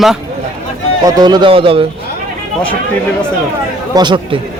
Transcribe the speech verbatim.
না কত হলে দেওয়া যাবে? পঁয়ষট্টি পঁয়ষট্টি